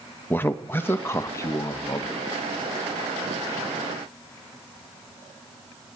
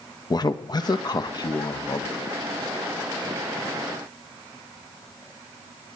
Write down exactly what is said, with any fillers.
What a weathercock you are, Robert.